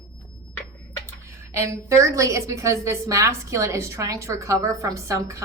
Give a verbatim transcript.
And thirdly, it's because this masculine is trying to recover from some kind